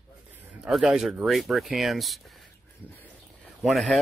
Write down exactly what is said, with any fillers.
Our guys are great brick hands. Want to have